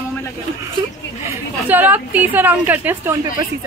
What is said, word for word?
में लगे हुए। चलो अब तीसरा राउंड करते हैं, स्टोन पेपर सीजर।